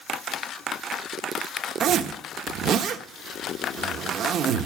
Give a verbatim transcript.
Mm-hmm.